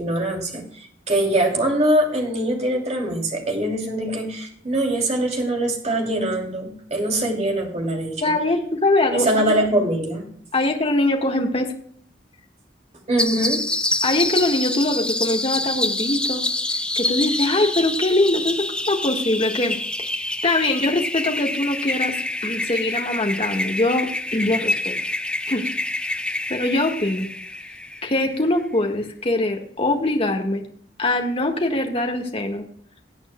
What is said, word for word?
ignorancia. Que ya cuando el niño tiene tres meses, ellos dicen de que no, ya esa leche no le está llenando, él no se llena con la leche. Empiezan a darle comida. Ahí es que los niños cogen peso. Uh-huh. Ahí es que los niños, tú lo ves, que comienzan a estar gorditos, que tú dices, ay, pero qué lindo, ¿cómo es posible? Que está bien, yo respeto que tú no quieras seguir amamantando, yo, yo respeto. Pero yo opino que tú no puedes querer obligarme a no querer dar el seno